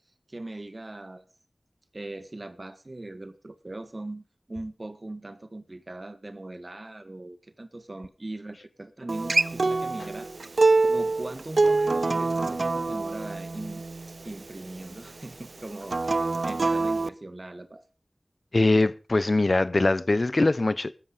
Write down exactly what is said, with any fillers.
que me digas eh, si las bases de los trofeos son un poco, un tanto complicadas de modelar o qué tanto son. Y respecto a eso también quisiera que me dijera como cuánto un promedio de tiempo se demora im- imprimiendo, como en cada impresión la, la base. Eh, pues mira, de las veces que las hemos hecho,